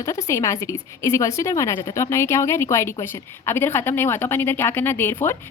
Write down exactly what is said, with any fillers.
था तो same as it is is equals to इधर वन आ जाता है। तो अपना ये क्या हो गया, रिक्वायर्ड इक्वेशन। अब इधर खत्म नहीं हुआ तो अपन इधर क्या करना, देयरफॉर